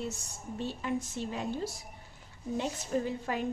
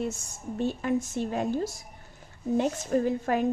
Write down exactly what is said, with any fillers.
is B and C values. Next we will find